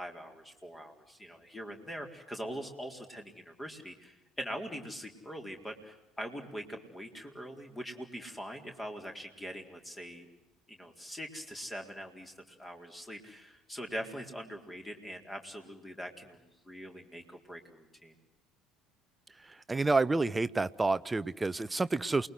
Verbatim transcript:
five hours, four hours, you know, here and there, because I was als- also attending university, and I wouldn't even sleep early, but I would wake up way too early, which would be fine if I was actually getting, let's say, you know, six to seven at least of hours of sleep. So definitely it's underrated, and absolutely that can really make or break a routine. And you know, I really hate that thought too because it's something so